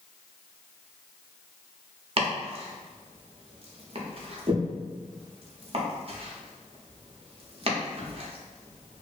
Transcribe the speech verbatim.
(no speech)